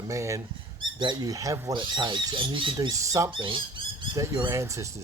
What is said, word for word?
man that you have what it takes and you can do something that your ancestors